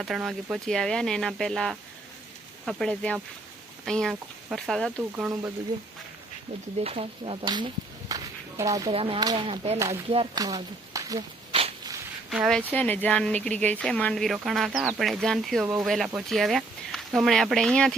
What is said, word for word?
ત્રણ વાગે પહોંચી આવ્યા ને એના પહેલાં આપણે ત્યાં અહીંયા વરસાદ હતું ઘણું બધું, જો બધું દેખાશે આ તમને. રાત્રે અમે આવ્યા એના પહેલાં અગિયાર વાગે. જો હવે છે ને જાન નીકળી ગઈ છે, માંડવી રોકાણા હતા આપણે, જાનથી બહુ વહેલા પહોંચી આવ્યા. તો હમણાં આપણે અહીંયાથી